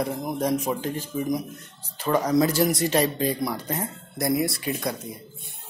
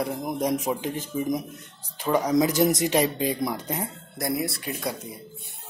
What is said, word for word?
कर रहा हूँ, देन फोर्टी की स्पीड में थोड़ा इमरजेंसी टाइप ब्रेक मारते हैं, देन ये स्किड करती है।